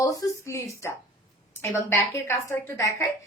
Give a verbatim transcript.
Also স্লিভসটা এবং ব্যাকের কাজটা একটু দেখাই।